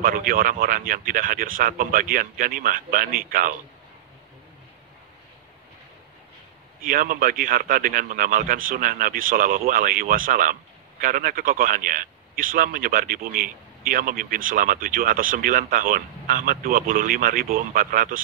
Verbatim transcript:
Parugi orang-orang yang tidak hadir saat pembagian Ghanimah Bani Kal. Ia membagi harta dengan mengamalkan sunnah Nabi Shallallahu Alaihi Wasallam. Karena kekokohannya, Islam menyebar di bumi. Ia memimpin selama tujuh atau sembilan tahun. Ahmad dua puluh lima ribu empat ratus